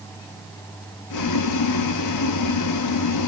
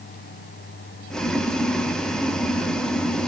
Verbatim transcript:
(no speech)